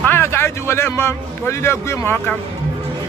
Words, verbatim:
anya ga eji wele ma olile gwe ma aka